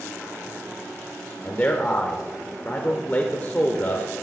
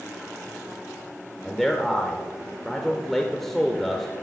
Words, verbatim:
And their eye, fragile flake of soul dust,